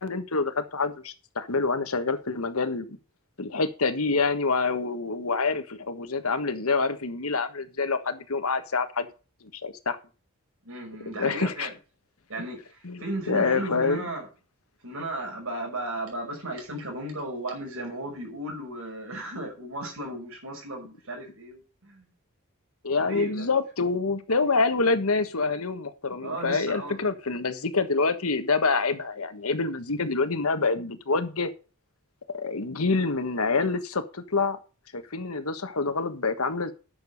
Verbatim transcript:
انتوا لو دخلتوا حد مش هتستحملوا. انا شغال في المجال في الحته دي يعني، وع- و- وعارف الحجوزات عامله ازاي، وعارف النيله عامله ازاي. لو حد فيهم قعد ساعه في حجز مش هيستحمل. امم ده حقيقة فعلا. يعني فين فين فاهم؟ حلو في ان انا في ان انا ابقى ابقى ابقى بسمع اسلام كابونجا واعمل زي ما هو بيقول و... ومصلب ومش مصلب مش عارف ايه. يعني ليه ده؟ بالظبط. وتلاقيهم عيال ولاد ناس واهاليهم محترمين. اه لسه فهي اه الفكره في المزيكا دلوقتي ده بقى عيبها. يعني عيب المزيكا دلوقتي انها بقت بتوجه جيل من عيال لسه بتطلع شايفين ان ده صح وده غلط. بقت عامله